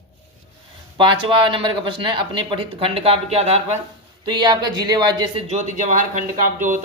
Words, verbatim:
पांचवा नंबर का प्रश्न है, अपने पठित खंड काव्य के आधार पर, तो ये आपका जिले वाइज, जैसे ज्योति जवाहर खंड काव्य जो होता